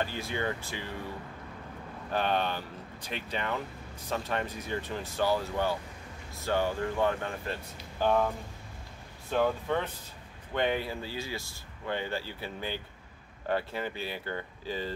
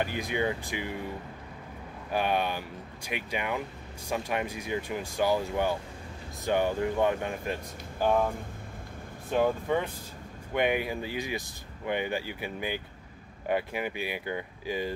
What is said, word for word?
Easier to um, take down, sometimes easier to install as well. So there's a lot of benefits. Um, so the first way and the easiest way that you can make a canopy anchor is